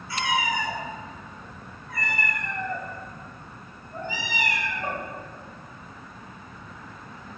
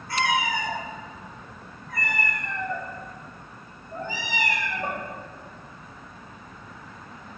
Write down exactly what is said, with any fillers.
(no speech)